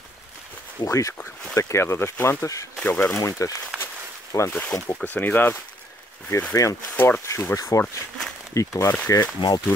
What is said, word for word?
o risco da queda das plantas, se houver muitas plantas com pouca sanidade, ver vento forte, chuvas fortes, e claro que é uma altura